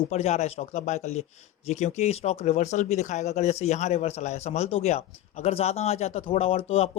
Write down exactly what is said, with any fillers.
ऊपर जा रहा है स्टॉक तब बाय कर लिए जी, क्योंकि स्टॉक रिवर्सल भी दिखाएगा। अगर जैसे यहाँ रिवर्सल आया, संभल तो गया, अगर ज़्यादा आ जाता थोड़ा और तो आपको